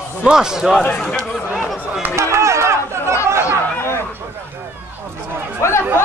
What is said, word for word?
Nossa senhora! Olha só!